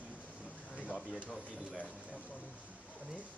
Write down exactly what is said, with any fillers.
หมอปียโชคที่ดูแลอันนี้